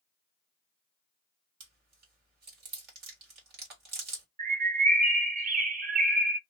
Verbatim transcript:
(no speech)